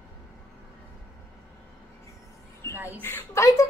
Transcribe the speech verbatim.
rice भाई तो